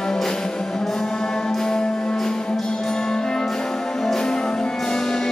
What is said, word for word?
(no speech)